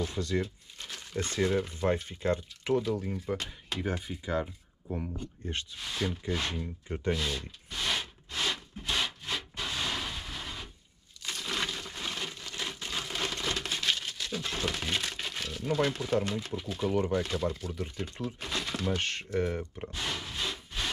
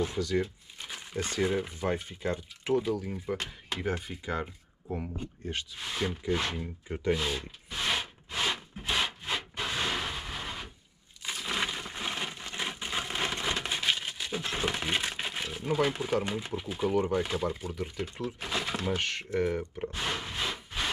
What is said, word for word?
Vou fazer, a cera vai ficar toda limpa e vai ficar como este pequeno queijinho que eu tenho ali. Não vai importar muito porque o calor vai acabar por derreter tudo, mas uh, pronto.